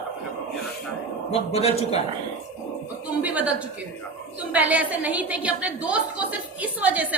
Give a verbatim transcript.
वक्त बदल चुका है और तुम भी बदल चुके हो। तुम पहले ऐसे नहीं थे कि अपने दोस्त को सिर्फ इस वजह से